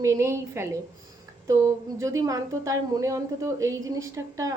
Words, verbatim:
মেনেই ফেলে। তো যদি মানতো তার মনে অন্তত এই জিনিসটা একটা